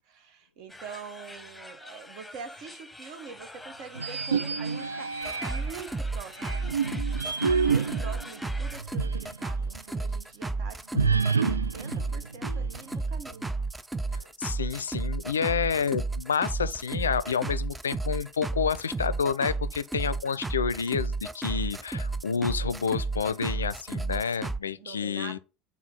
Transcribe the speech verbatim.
Então, eh, você assiste o filme, você consegue ver como a gente tá muito próximo, muito próximo de tudo aquilo que eles falam, porque a gente já tá, tipo assim, oitenta por cento ali no caminho. Sim, sim. E é massa, assim, a- e ao mesmo tempo um pouco assustador, né? Porque tem algumas teorias de que os robôs podem, assim, né? Meio que Dominar.